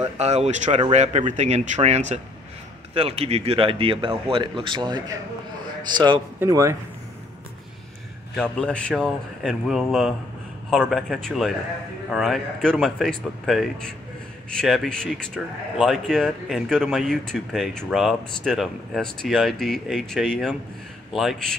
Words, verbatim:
I always try to wrap everything in transit. But that'll give you a good idea about what it looks like. So anyway, God bless y'all, and we'll uh, holler back at you later. All right, go to my Facebook page, Shabby Chicster, like it, and go to my YouTube page, Rob Stidham, S T I D H A M, like, share.